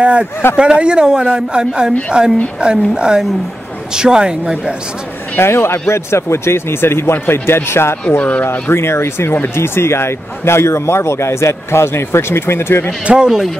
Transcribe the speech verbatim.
But I, you know what? I'm, I'm, I'm, I'm, I'm, I'm trying my best. And I know I've read stuff with Jason. He said he'd want to play Deadshot or uh, Green Arrow. He seems more of a D C guy. Now you're a Marvel guy. Is that causing any friction between the two of you? Totally.